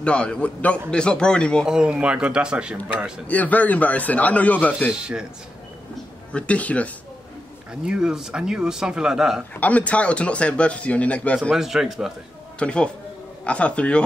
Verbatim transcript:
No, don't. It's not bro anymore. Oh my god, that's actually embarrassing. Yeah, very embarrassing. Oh, I know your birthday. Shit. Ridiculous. I knew it was. I knew it was something like that. I'm entitled to not say a birthday to you on your next birthday. So when's Drake's birthday? twenty-fourth. That's how three.